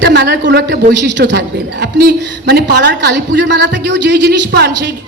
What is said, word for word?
একটা মেলার কোনো একটা বৈশিষ্ট্য থাকবে। আপনি মানে পাড়ার কালী পুজোর মেলাতে কেউ যেই জিনিস পান সেই